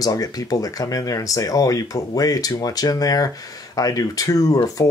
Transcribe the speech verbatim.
I'll get people that come in there and say, oh, you put way too much in there. I do two or four.